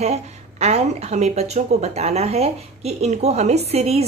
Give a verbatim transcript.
है एंड हमें बच्चों को बताना है कि इनको हमें सीरीज